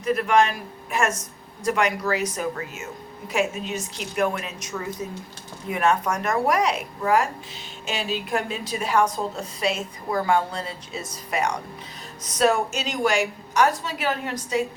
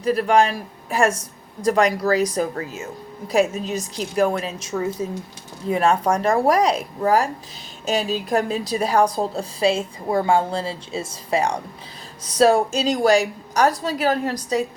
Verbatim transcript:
the divine has divine grace over you. Okay, then you just keep going in truth, and you and I find our way, right? And you come into the household of faith where my lineage is found. So anyway, I just want to get on here and state